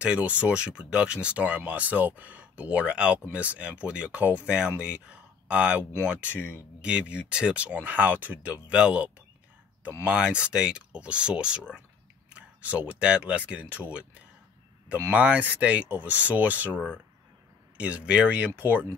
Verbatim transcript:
Tato Sorcery Productions, starring myself, The Water Alchemist. And for the occult family, I want to give you tips on how to develop the mind state of a sorcerer. So with that, let's get into it. The mind state of a sorcerer is very important